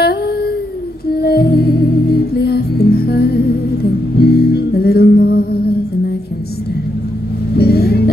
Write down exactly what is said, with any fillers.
Lately I've been hurting a little more than I can stand.